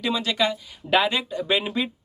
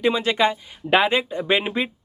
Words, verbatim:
म्हणजे काय, direct benefit